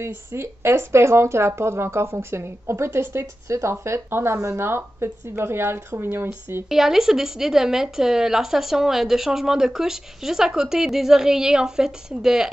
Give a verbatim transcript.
Ici, espérons que la porte va encore fonctionner. On peut tester tout de suite en fait en amenant Petit Boréal trop mignon ici. Et Alice a décidé de mettre euh, la station euh, de changement de couche juste à côté des oreillers en fait de